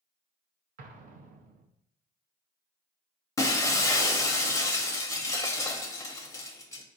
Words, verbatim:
(no speech)